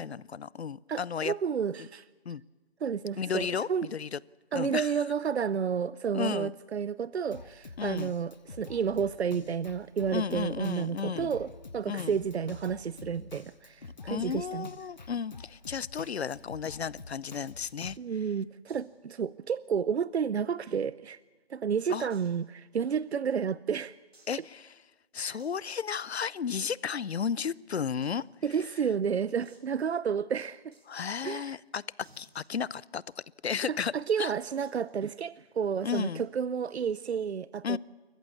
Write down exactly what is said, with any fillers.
れなのかな、うん。あ、あの、やっ、多分、うん。そうですね。そう、緑色ほん緑色。あ、うん。緑色の肌のそうう魔法ん。使いの子と、うあん。のそのいい魔法使いみたいな言わうんれてる女の子うんと、まあ、うんう学生ん。時代の話するみたいなう感じでしたね。ーん。うん。じゃあストーリーはなんか同じな感じなんですうね。ん、ただそう結構思ったより長くて、なんか2あ、時間よんじゅっぷんぐらいあって、え、それ長いにじかんよんじゅっぷん？えですよね。な長ーと思って。へえ、飽き、飽き、飽きなかったとか言って。なんか飽きはしなかったです。結構うそのん。曲もいいし、あうとん。